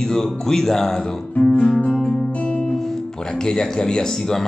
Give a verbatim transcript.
Cuidado por aquella que había sido amada.